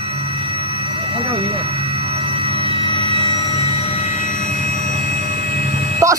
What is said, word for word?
Không cho gì này.